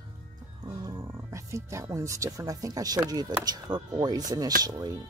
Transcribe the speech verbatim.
Oh, I think that one's different. I think I showed you the turquoise initially.